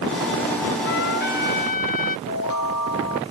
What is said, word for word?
(no speech)